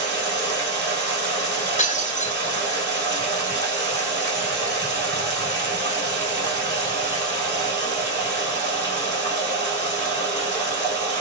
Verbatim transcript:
(no speech)